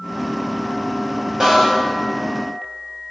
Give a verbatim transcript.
(no speech)